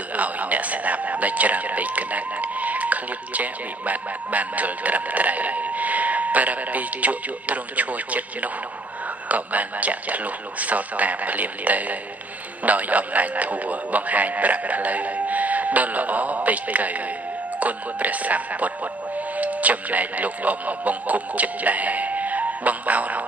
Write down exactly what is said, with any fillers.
ឲ្យអ្នកស្ដាប់ដែលច្រើនពេកកណាត់ឃ្លាតចាក់វិបត្តិបានយល់ត្រឹមត្រូវប្រពីជក់ត្រង់ឈួរចិត្តនោះក៏បានចាក់ឆ្លុះសោតតាមភ្លាមទៅដោយអំណាចធัวបង្ហាញប្រាក់ផ្លូវដ៏ល្អពេកកៅគុណព្រះសម្ពុទ្ធចំណែកលោកអ៊ំបង្គំចិត្តដែរបង្អោន